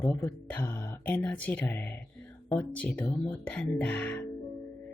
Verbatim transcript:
로부터 에너지를 얻지도 못한다.